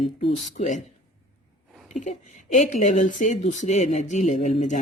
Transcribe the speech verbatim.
To square. ठीक है, एक लेवल से दूसरे एनर्जी लेवल में जाना।